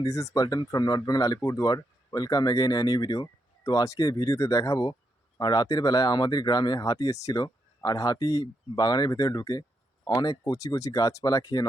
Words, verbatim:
This is Paltan from north Bengal Alipurduar. Welcome again a new video. তো আজকে ভিডিওতে দেখাবো রাতের বেলায় আমাদের গ্রামে হাতি এসেছিল, আর হাতি বাগানের ভেতরে ঢুকে অনেক কচি কচি গাছপালা খেয়ে